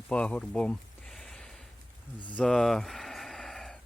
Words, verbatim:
пагорбом. За